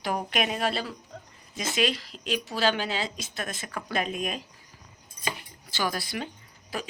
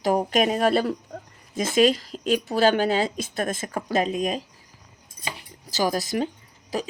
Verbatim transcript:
तो कहने वाले जैसे ये पूरा मैंने इस तरह से कपड़ा लिया है चौरस में, तो